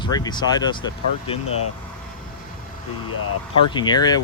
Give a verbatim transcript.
right beside us that parked in the the uh, parking area.